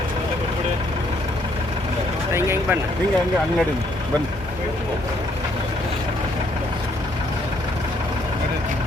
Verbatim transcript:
ಹಿಂಗೆ ಹೆಂಗೆ ಬಣ್ಣ ಹಿಂಗೆ ಹಂಗೆ ಹಂಗೆ ನಡಿ ಬನ್ನಿ.